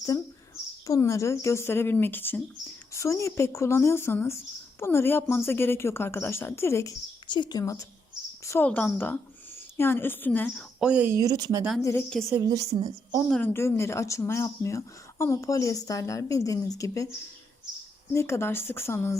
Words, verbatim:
Bunları gösterebilmek için. Suni ipek kullanıyorsanız bunları yapmanıza gerek yok arkadaşlar. Direkt çift düğüm atıp soldan da, yani üstüne oyayı yürütmeden direkt kesebilirsiniz. Onların düğümleri açılma yapmıyor. Ama polyesterler bildiğiniz gibi ne kadar sıksanız